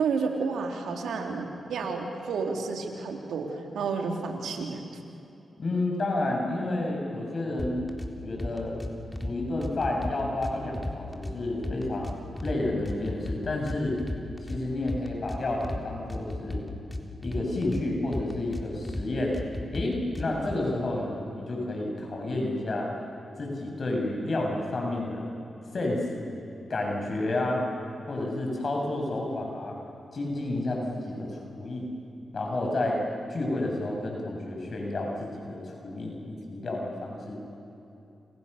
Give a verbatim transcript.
所以我就觉得哇，好像要做的事情很多，然后我就放弃了。嗯，当然，因为有些人觉得煮一顿饭要花一两个小时是非常累人的一件事，但是其实你也可以把料理当作是一个兴趣或者是一个实验。诶，那这个时候呢，你就可以考验一下自己对于料理上面的 sense、感觉啊，或者是操作手法啊，精进一下自己的厨艺，然后在聚会的时候跟同学炫耀自己的厨艺以及料理方式。